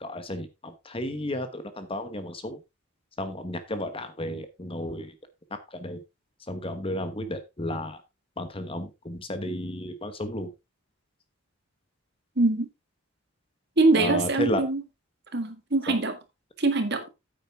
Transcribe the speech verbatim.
gọi là sao nhỉ, ông thấy uh, tụi nó thanh toán nhau bằng súng, xong ông nhặt cái vỏ đạn về, ngồi ngắp cả đêm, xong rồi ông đưa ra một quyết định là bản thân ông cũng sẽ đi bắn súng luôn. Ừ. Phim đấy là Ờ, sẽ thế là phim, ờ, phim hành động, phim hành động.